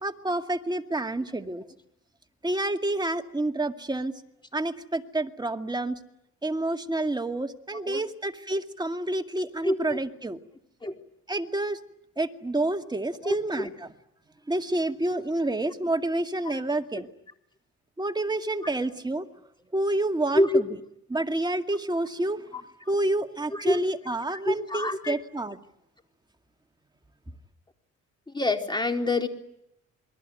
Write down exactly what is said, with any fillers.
or perfectly planned schedules. Reality has interruptions, unexpected problems, emotional lows, and days that feels completely unproductive. At those, at those days still matter. They shape you in ways motivation never can. Motivation tells you who you want to be, but reality shows you who you actually are when things get hard. Yes, and the